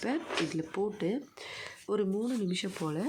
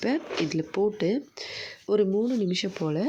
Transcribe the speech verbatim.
இப்போ இதில் போட்டு ஒரு மூணு நிமிஷம் போல்